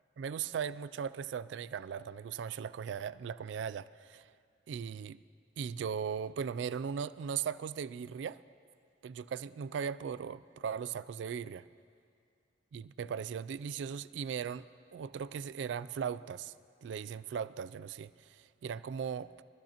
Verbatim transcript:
Me gusta ir mucho al restaurante mexicano, la verdad, me gusta mucho la comida, la comida de allá. Y, y yo, bueno, me dieron uno- unos tacos de birria. Pues yo casi nunca había podido probar los tacos de birria. Y me parecieron deliciosos y me dieron otro que se- eran flautas. Le dicen flautas, yo no sé. Y eran como